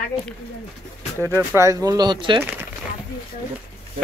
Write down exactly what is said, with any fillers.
তো এটার প্রাইস মূল্য হচ্ছে